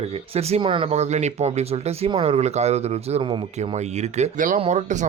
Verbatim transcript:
இருக்கு. சரி, சீமான் பக்கத்துல நிற்போம் அப்படின்னு சொல்லிட்டு சீமான் அவர்களுக்கு ஆதரவு தெரிவிச்சது ரொம்ப முக்கியமா இருக்கு. இதெல்லாம் முரட்டு